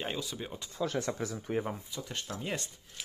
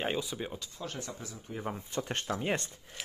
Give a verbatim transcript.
Ja ją sobie otworzę, zaprezentuję Wam, co też tam jest.